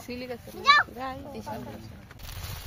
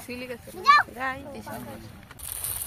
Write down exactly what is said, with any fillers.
Seely গেছে যাই